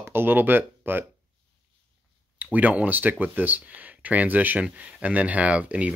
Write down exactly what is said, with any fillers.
a little bit, but we don't want to stick with this transition and then have an even